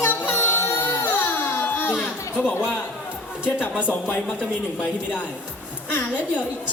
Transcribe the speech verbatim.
นี่เขาบอกว่าเทียบจับมาสองใบมักจะมีหนึ่งใบที่ไม่ได้อ่าแล้วเดี๋ยวอีก